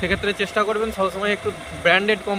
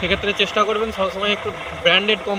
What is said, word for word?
সেক্ষেত্রে চেষ্টা করবেন সবসময় একটু ব্র্যান্ডেড